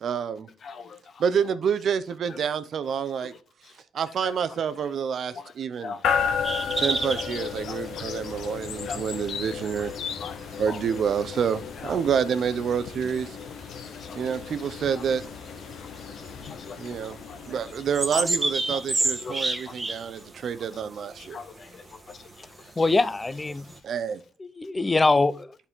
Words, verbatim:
Um, but then the Blue Jays have been down so long, like, I find myself over the last even ten plus years, like, rooting for them or wanting them to win the division or, or do well. So I'm glad they made the World Series. You know, people said that, you know, but there are a lot of people that thought they should have torn everything down at the trade deadline last year. Well, yeah, I mean, and, you know,